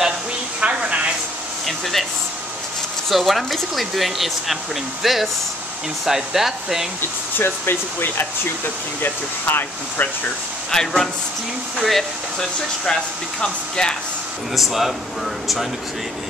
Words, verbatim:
that we carbonize into this. So what I'm basically doing is I'm putting this inside that thing. It's just basically a tube that can get to high temperatures. I run steam through it, so switchgrass becomes gas. In this lab, we're trying to create a